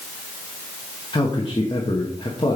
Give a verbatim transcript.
How could she ever have thought